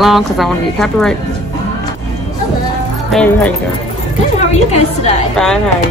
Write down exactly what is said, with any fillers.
long because I want to get copyright. Hello. Hey, how you doing? Good. How are you guys today? Fine. How are you?